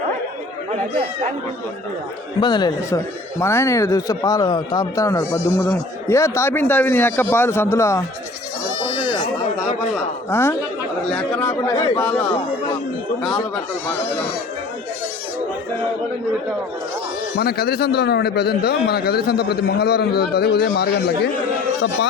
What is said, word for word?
ఇబ్బంది లేదు సార్. మా నాయన చూస్తే పాలు తాపుతా ఉన్నాడు పది దుమ్ము దుమ్ము. ఏ తాపింది తాపింది నీ అక్క పాలు సంతలో మన కదిరి సంతలో ఉన్నామండి ప్రజెంట్. మన కదిరి సంత ప్రతి మంగళవారం జరుగుతుంది ఉదయం ఆరు గంటలకి. సో